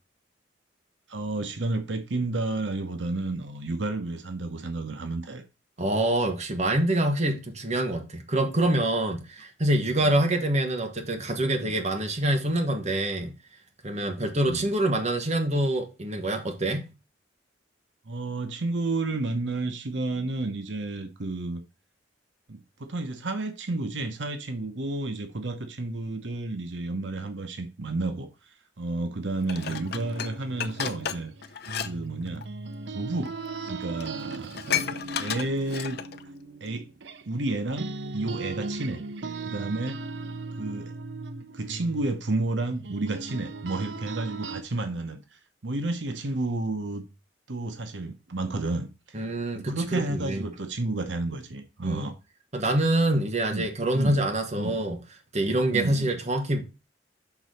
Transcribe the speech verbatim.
어, 시간을 뺏긴다라기보다는 어, 육아를 위해서 한다고 생각을 하면 돼. 어, 역시 마인드가 확실히 좀 중요한 것 같아. 그럼, 그러면 사실 육아를 하게 되면은 어쨌든 가족에 되게 많은 시간이 쏟는 건데, 그러면 별도로 친구를 만나는 시간도 있는 거야? 어때? 어, 친구를 만날 시간은 이제 그 보통 이제 사회 친구지, 사회 친구고 이제 고등학교 친구들 이제 연말에 한 번씩 만나고, 어, 그 다음에 이제 육아를 하면서 이제 그 뭐냐 부부, 그러니까 그 애, 애, 우리 애랑 이 애가 친해. 그 다음에 그, 그 친구의 부모랑 우리가 친해. 뭐 이렇게 해가지고 같이 만나는 뭐 이런 식의 친구도 사실 많거든. 음, 그치, 그렇게 그것도 해가지고 있네. 또 친구가 되는 거지. 음. 어. 나는 이제 아직 음, 결혼을 하지 음, 음, 않아서 이제 이런 게 음, 사실 정확히